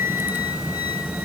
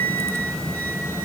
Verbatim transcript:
(no speech)